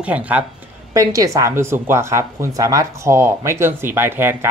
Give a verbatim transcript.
แข่งครับเป็นเกรดสามหรือสูงกว่าครับคุณสามารถคอไม่เกินสี่ใบแทน